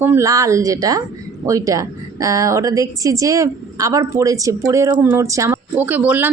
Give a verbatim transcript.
এরকম লাল যেটা ওইটা ওটা দেখছি যে আবার পড়েছে, পড়ে এরকম নড়ছে। আমার ওকে বললাম